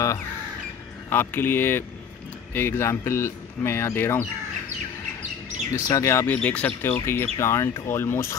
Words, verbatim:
आपके लिए एक एग्ज़ाम्पल मैं यहाँ दे रहा हूँ, जिस तरह कि आप ये देख सकते हो कि ये प्लांट ऑलमोस्ट